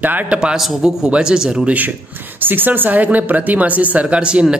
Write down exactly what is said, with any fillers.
TAT pass હોવું ખૂબ જ જરૂરી છે. શિક્ષણ સહાયકને પ્રતિમાસે સરકારશ્રીએ